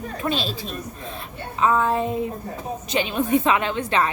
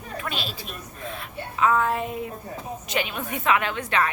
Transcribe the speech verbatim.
twenty eighteen. I genuinely thought I was dying.